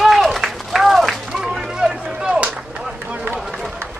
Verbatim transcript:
Go! Go!